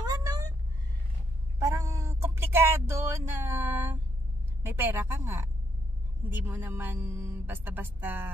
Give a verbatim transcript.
Ano? Parang komplikado na may pera ka nga. Hindi mo naman basta-basta